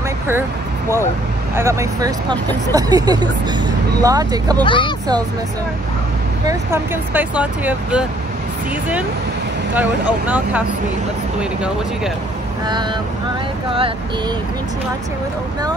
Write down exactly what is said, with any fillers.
My per whoa, I got my first pumpkin spice latte. A couple brain cells missing. First pumpkin spice latte of the season. Got it with oat milk, half sweet. That's the way to go. What'd you get? Um, I got a green tea latte with oat milk.